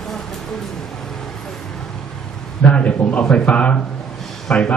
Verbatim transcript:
ได้เดี๋ยวผมเอาไฟฟ้าไปบ้าน